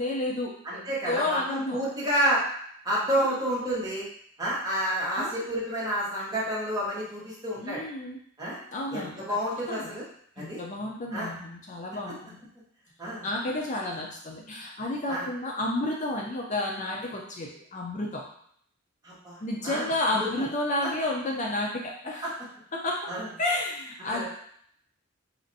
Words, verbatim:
లేదు. అంతే కదా! మనం పూర్తిగా అర్థం అవుతూ ఉంటుంది. ఆ! ఆహ్, హ్మ్. హాస్యపూరితమైన ఆ సంఘటనలు అవన్నీ చూపిస్తూ ఉంటాడు. హ్మ్. ఆ! అవును. ఎంత ఖచ్చితంగా. బావుంటుందసలు అది. ఎంత ఆ! బావుంటుందండి. చాలా బావుంటుంది. ఆ! నాకైతే చాలా నచ్చుతుంది. అది ఆ! కాకుండా 'అమృతం' అని ఒక నాటికొచ్చేది 'అమృతం.' అబ్బా! ఆ! నిజంగా అమృతం. 'అమృతం' లాగే ఉంటుంది ఆ నాటిక. ఆ! అసలు అద్